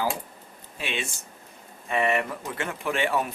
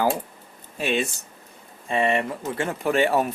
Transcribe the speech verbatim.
Now is um, we're going to put it on